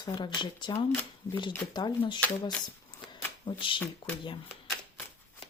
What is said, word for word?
в сферах життя, більш детально, що вас очікує.